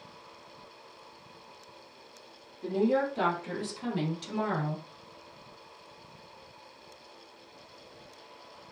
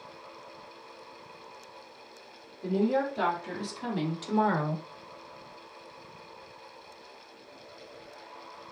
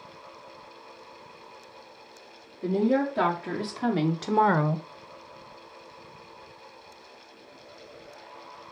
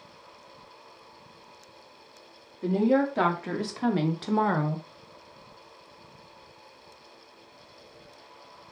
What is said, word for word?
The New York doctor is coming tomorrow.